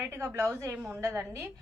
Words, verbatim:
డైరెక్ట్గా బ్లౌజ్ ఏమి ఉండదండి.